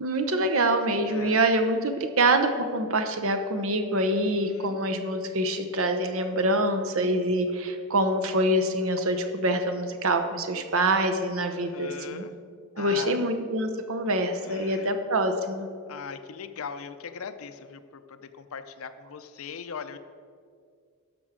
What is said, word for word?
Muito legal mesmo. E olha, muito obrigada por compartilhar comigo aí como as músicas te trazem lembranças e como foi, assim, a sua descoberta musical com seus pais e na vida, assim. Aham. Eu gostei Ah, muito da nossa conversa e até a próxima. ai, que legal. Eu que agradeço, viu, por poder compartilhar com você e olha,